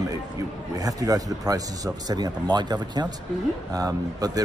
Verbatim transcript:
You, we have to go through the process of setting up a MyGov account, mm-hmm. um, but there